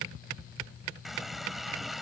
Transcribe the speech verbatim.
(no speech)